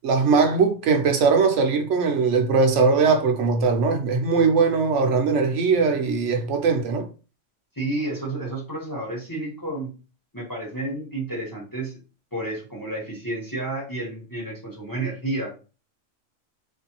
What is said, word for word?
las MacBook que empezaron a salir con el, el procesador de Apple como tal, ¿no? Es, es muy bueno ahorrando energía y es potente, ¿no? Sí, esos, esos procesadores Silicon me parecen interesantes por eso, como la eficiencia y el, y el consumo de energía.